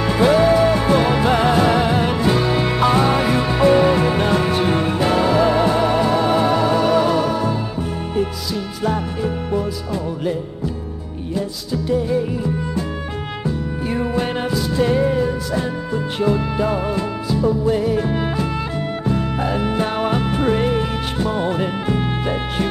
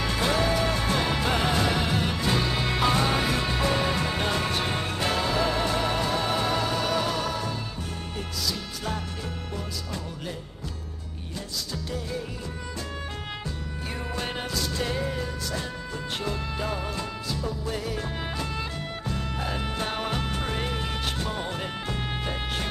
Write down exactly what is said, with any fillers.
Purple man, are you old enough to love? It seems like it was only yesterday you went upstairs and put your dolls away, and now I pray each morning that you